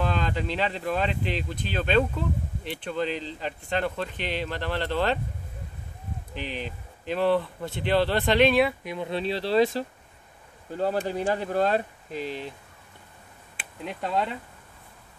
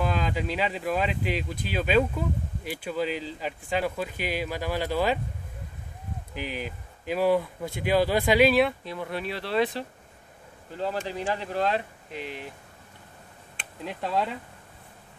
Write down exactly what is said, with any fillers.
Vamos a terminar de probar este cuchillo Peuco, hecho por el artesano Jorge Matamala Tobar. Eh, hemos macheteado toda esa leña, hemos reunido todo eso. Pues lo vamos a terminar de probar eh, en esta vara.